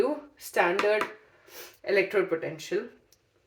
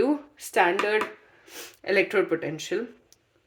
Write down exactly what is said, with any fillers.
standard electrode potential.